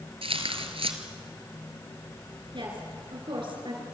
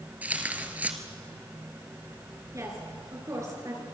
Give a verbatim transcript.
Yes, of course, but